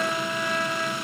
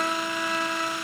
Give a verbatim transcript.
(no speech)